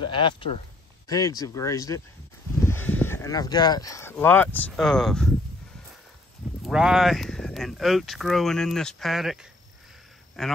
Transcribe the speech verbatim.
after pigs have grazed it. And I've got lots of rye and oats growing in this paddock.